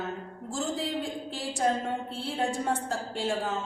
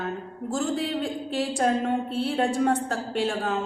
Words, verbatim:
गुरुदेव के चरणों की रज मस्तक पे लगाऊं।